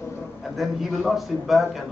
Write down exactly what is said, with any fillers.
And then he will not sit back and